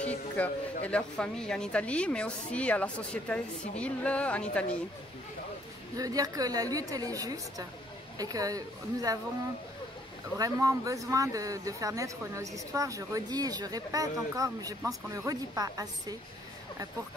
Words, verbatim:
et leurs familles en Italie, mais aussi à la société civile en Italie. Je veux dire que la lutte elle est juste et que nous avons vraiment besoin de, de faire naître nos histoires. Je redis, je répète encore, mais je pense qu'on ne le redit pas assez pour